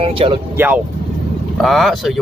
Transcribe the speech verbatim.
trợ lực dầu đó, sử dụng